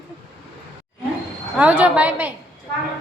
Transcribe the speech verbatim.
આવજો, bye bye.